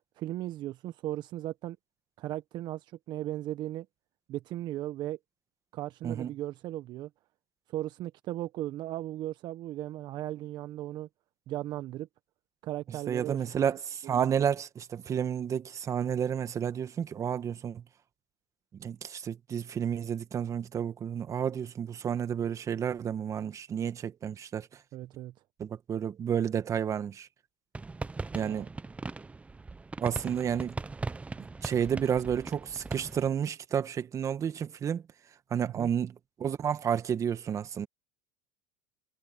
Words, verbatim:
filmi izliyorsun. Sonrasında zaten karakterin az çok neye benzediğini betimliyor ve Hı karşında da bir hı. görsel oluyor. Sonrasında kitabı okuduğunda Aa, bu görsel buydu. Hemen hayal dünyanda onu canlandırıp İşte karakterleri ya da o mesela şekilde geliştiriyorsun. sahneler, işte filmdeki sahneleri mesela diyorsun ki aa diyorsun, işte dizi filmi izledikten sonra kitap okuduğunu aa diyorsun, bu sahnede böyle şeyler de mi varmış? Niye çekmemişler? Evet, evet. Bak böyle böyle detay varmış. Yani aslında yani şeyde biraz böyle çok sıkıştırılmış kitap şeklinde olduğu için film, hani Hı hı. an, o zaman fark ediyorsun aslında.